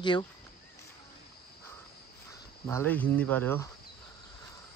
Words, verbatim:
কেউ ভালোই হিন্দি পারে ও।